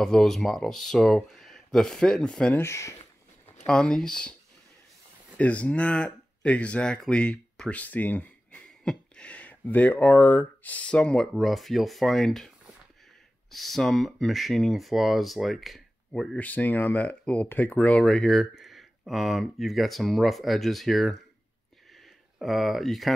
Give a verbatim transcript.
of those models. So the fit and finish on these is not exactly pristine. They are somewhat rough. You'll find some machining flaws like what you're seeing on that little pick rail right here. Um, you've got some rough edges here. Uh, you kind